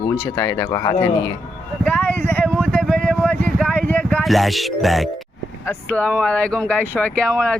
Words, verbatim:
গুনছে তাই দেখো হাতে নিয়ে। গাইস এই মুহূর্তে বেরিয়ে পড়েছি গাইস এ গাইস ফ্ল্যাশব্যাক। আসসালামু আলাইকুম গাইস, সবাই কেমন